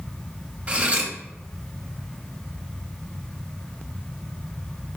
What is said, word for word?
(no speech)